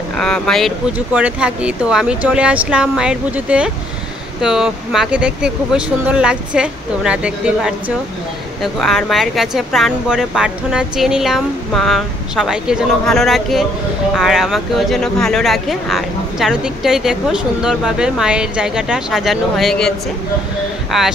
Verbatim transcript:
মায়ের পুজো করে থাকি। তো আমি চলে আসলাম মায়ের পুজোতে। তো মাকে দেখতে খুবই সুন্দর লাগছে, তোমরা দেখতে পাচ্ছ। দেখো, আর মায়ের কাছে প্রাণ ভরে প্রার্থনা চেয়ে নিলাম, মা সবাইকে যেন ভালো রাখে আর আমাকেও যেন ভালো রাখে। আর চারদিকটাই দেখো সুন্দরভাবে মায়ের জায়গাটা সাজানো হয়ে গেছে। আর